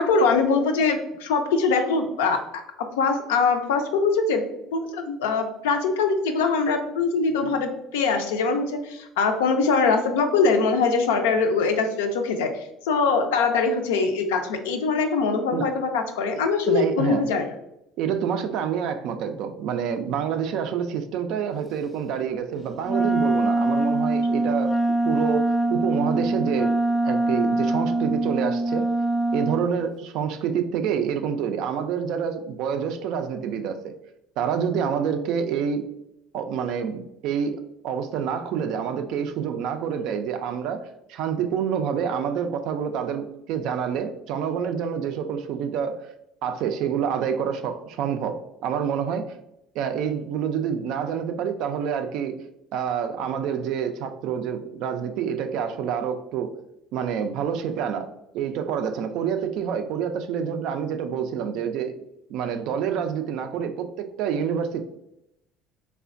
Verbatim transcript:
তারপরও আমি বলবো যে সবকিছু দেখো, ফার্স্ট ফার্স্ট কথা হচ্ছে যে প্রাচীনকাল থেকে যেগুলো আমরা প্রচলিত ভাবে পেয়ে আসছি, যেমন হচ্ছে কোনো কিছু আমরা রাস্তা ব্লক করলে মনে হয় যে সরকার এটা চোখে যায়, তো তাড়াতাড়ি হচ্ছে এই কাজ হয়, এই ধরনের একটা মনোভাব হয়তো বা কাজ করে। আমি আসলে হ্যাঁ, জানি এটা তোমার সাথে আমিও একমত একদম। মানে বাংলাদেশের আসলে সিস্টেমটাই হয়তো এরকম দাঁড়িয়ে গেছে, বা বাংলাদেশ বলবো না, আমার মনে হয় এটা পুরো উপমহাদেশে যে একটি যে সংস্কৃতি চলে আসছে, এ ধরনের সংস্কৃতির থেকে এরকম তৈরি। আমাদের যারা বয়োজ্যেষ্ঠ রাজনীতিবিদ আছে, তারা যদি আমাদেরকে এই অ- মানে এই অবস্থা না খুলে দেয়, আমাদেরকে এই সুযোগ না করে দেয় যে আমরা শান্তিপূর্ণভাবে আমাদের কথাগুলো তাদেরকে জানালে জনগণের জন্য যে সকল সুবিধা আছে সেগুলো আদায় করা স- সম্ভব, আমার মনে হয় আহ, এইগুলো যদি না জানাতে পারি তাহলে আর কি আহ আমাদের যে ছাত্র যে রাজনীতি, এটাকে আসলে আরো একটু মানে ভালো শেপে আনা, এইটা করা যাচ্ছে না। কোরিয়াতে কি হয়, কোরিয়াতে আসলে এই ধরনের আমি যেটা বলছিলাম যে ওই যে মানে দলের রাজনীতি না করে প্রত্যেকটা ইউনিভার্সিটি